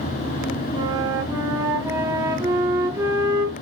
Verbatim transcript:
(no speech)